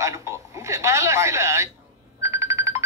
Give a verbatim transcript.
Ano po? Hindi, bahala sila.